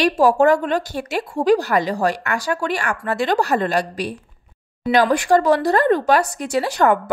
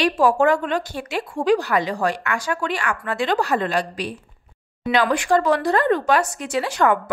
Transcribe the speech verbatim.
এই পকোড়াগুলো খেতে খুবই ভালো হয়। আশা করি আপনাদেরও ভালো লাগবে। নমস্কার বন্ধুরা, রূপাস কিচেনে সব